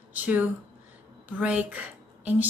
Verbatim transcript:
to break ancient